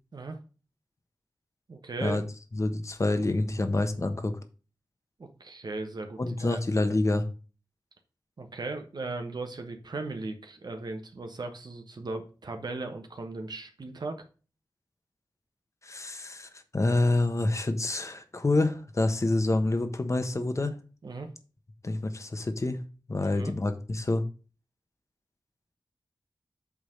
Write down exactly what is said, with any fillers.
Aha. Okay. Ja, so die zwei Ligen, die ich am meisten angucke. Okay, sehr gut. Und noch die La Liga. Okay, ähm, du hast ja die Premier League erwähnt. Was sagst du so zu der Tabelle und kommendem Spieltag? Äh, ich finde es cool, dass die Saison Liverpool Meister wurde, Mhm. nicht Manchester City, weil die Mhm. mag ich nicht so.